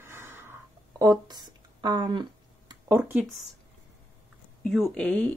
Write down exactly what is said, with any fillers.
od um, Orchids U A